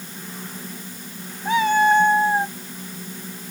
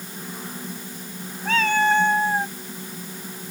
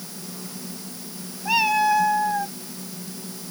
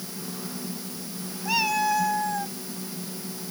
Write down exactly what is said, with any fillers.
(no speech)